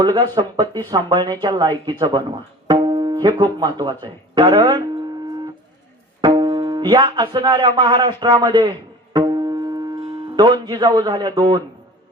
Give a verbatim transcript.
मुलगा संपत्ती सांभाळण्याच्या लायकीचा बनवा, हे खूप महत्वाचं आहे. कारण या असणाऱ्या महाराष्ट्रामध्ये दोन जिजाऊ झाल्या, दोन